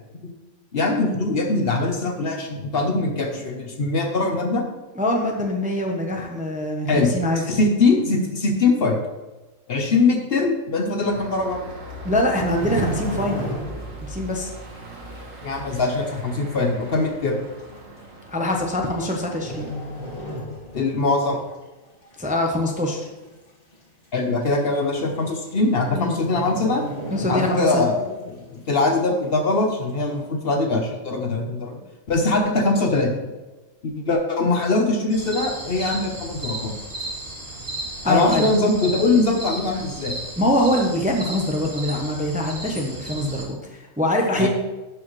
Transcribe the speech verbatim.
يا عم هدوء يا ابني، ده اعمال السنه كلها عشرين، انتوا عندكم من كام؟ مش مش من مية درجه الماده؟ اه الماده من مية والنجاح من حلو. خمسين عادي. ستين ستين فاينل، عشرين ميد ترم، يبقى انت فاضل لك كام درجه؟ لا لا احنا عندنا خمسين فاينل، خمسين بس يا عم. ما تزعلش نفسك، خمسين فاينل وكام ميد ترم؟ على حسب، ساعات خمستاشر ساعات عشرين. المعظم ساعة خمستاشر. حلو. يبقى كده كام يا باشا؟ خمسة وستين. عندنا خمسة وستين اعمال سنه. خمسة وستين اعمال سنه. في العادي ده ده غلط، عشان هي المفروض في العادي يبقى عشرين درجه تلاتين درجه، بس حتى انت خمسة وتلاتين. لو ما حضرتش طول السنه هي عندك خمس درجات. انا ما اعرفش نظام، كنت اقول النظام بتاع اللغه عامل ازاي؟ ما هو هو اللي جايب خمس درجات ما بيتعداش الخمس درجات، وعارف احيانا